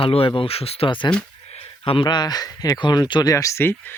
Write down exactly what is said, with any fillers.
ভালো এবং সুস্থ আছেন। আমরা এখন চলে আসছি